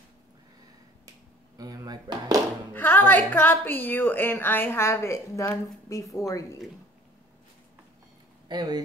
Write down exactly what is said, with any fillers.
And my grandson. How I copy you and I have it done before you. Anyway.